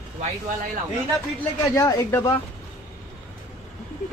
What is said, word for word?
White वाला ही लाऊंगा। पीठ लेके आ जा एक डब्बा।